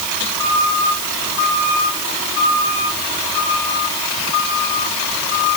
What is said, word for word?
(no speech)